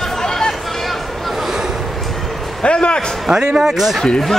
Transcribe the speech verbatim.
Allez Max! Allez Max!